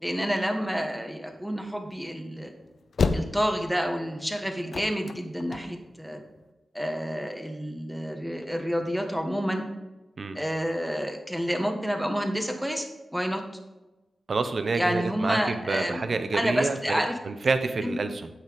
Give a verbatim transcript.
لإن أنا لمّا يكون حُبّي ال الطاغي ده أو الشغف الجامد جدًا ناحية آآ ال الر الرياضيات عمومًا، إمم. آآ كان ل ممكن أبقى مهندسة كويسة why not؟ أنا أقصد إن هي يعني جه جات هم معاكِ ب آمم بحاجة أنا إيجابية بس كانت عارف منفعة في أن الألسُن.